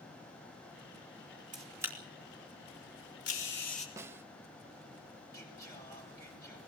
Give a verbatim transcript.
(no speech)